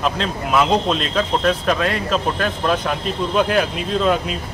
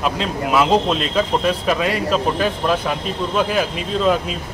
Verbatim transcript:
अपने मांगों को लेकर प्रोटेस्ट कर रहे हैं। इनका प्रोटेस्ट बड़ा शांतिपूर्वक है। अग्निवीर और अग्नि